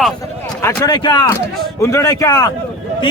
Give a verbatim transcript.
আটশো টাকা, পনেরো টাকা।